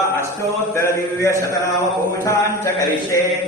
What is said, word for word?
अष्टोत्तर दिव्य शतनाम पूजाञ्च करिष्ये।